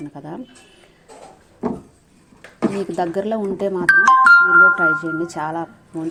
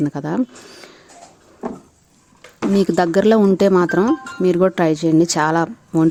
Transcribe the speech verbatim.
కదా. మీకు దగ్గరలో ఉంటే మాత్రం మీరు కూడా ట్రై చేయండి. చాలా